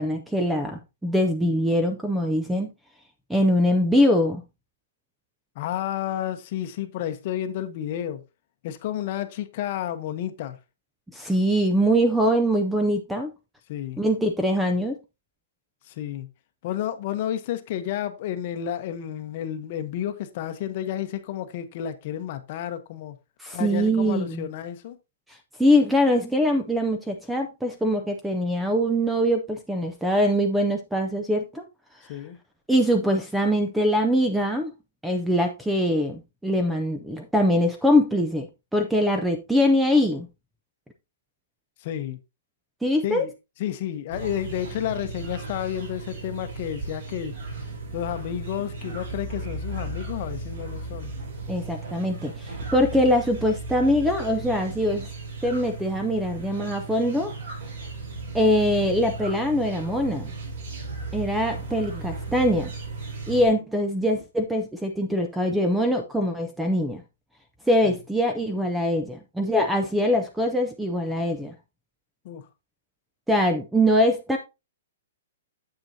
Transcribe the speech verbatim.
que la desvivieron, como dicen, en un en vivo. Ah, sí, sí, por ahí estoy viendo el video. Es como una chica bonita. Sí, muy joven, muy bonita, Sí, veintitrés años. sí. ¿Vos no, vos no viste que ella en el, en el en vivo que estaba haciendo, ella dice como que, que la quieren matar o como, ah, ella hace como Sí, alusión a eso? sí, claro, es que la, la muchacha pues como que tenía un novio pues que no estaba en muy buenos pasos, ¿cierto? Sí. Y supuestamente la amiga es la que le man- también es cómplice, porque la retiene ahí. Sí. ¿Sí viste? Sí, sí, sí. Ah, y De, de hecho, la reseña estaba viendo ese tema que decía que los amigos que uno cree que son sus amigos a veces no lo son. Exactamente. Porque la supuesta amiga, o sea, si vos te metes a mirar ya más a fondo, eh, la pelada no era mona, era pelicastaña. Y entonces ya se, pe- se tinturó el cabello de mono como esta niña. Se Sí. vestía igual a ella. O sea, hacía las cosas igual a ella. Uf, O sea, no es tan